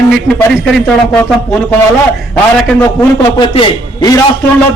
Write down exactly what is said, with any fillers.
అన్నిటిని పరిష్కరించడం కోసం పూనుకోవాలా. ఆ రకంగా పూనుకోకపోతే ఈ రాష్ట్రంలో